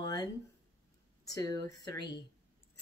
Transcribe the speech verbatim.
One, two, three.